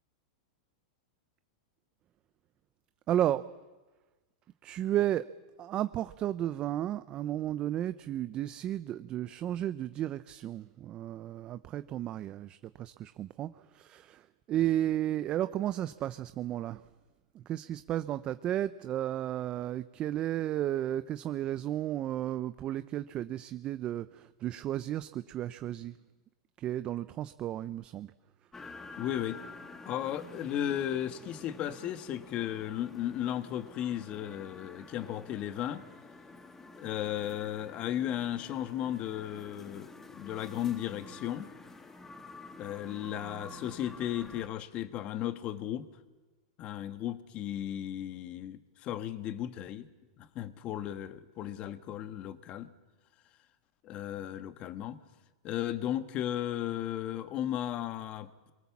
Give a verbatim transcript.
Alors, tu es importeur de vin, à un moment donné, tu décides de changer de direction euh, après ton mariage, d'après ce que je comprends. Et alors, comment ça se passe à ce moment-là? Qu'est-ce qui se passe dans ta tête? Euh, quelle est, euh, quelles sont les raisons euh, pour lesquelles tu as décidé de, de choisir ce que tu as choisi, qui est dans le transport, hein, il me semble. Oui, oui. Alors, le, ce qui s'est passé, c'est que l'entreprise euh, qui importait les vins euh, a eu un changement de, de la grande direction. Euh, la société a été rachetée par un autre groupe, un groupe qui fabrique des bouteilles pour, le, pour les alcools locaux, euh, localement. Euh, donc, euh, on m'a